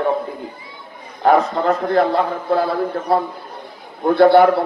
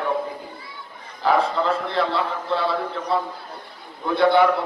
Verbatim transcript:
আর সরাসরি আল্লাহ রাব্বুল আলামিন যখন রোজাদার